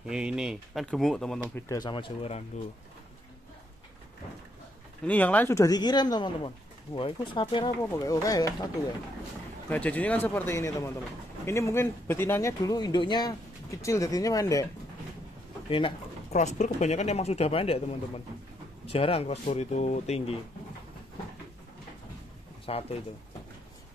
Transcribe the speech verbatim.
Nih, ini kan gemuk teman-teman, beda sama Jawa Randu. Ini yang lain sudah dikirim teman-teman. Wah, itu sapi apa pokoknya? Oke ya, satu ya. Nah, jadinya kan seperti ini teman-teman. Ini mungkin betinanya dulu induknya kecil, jadinya pendek. Ini nak crossbur kebanyakan emang sudah pendek teman-teman. Jarang crossbur itu tinggi. Satu itu.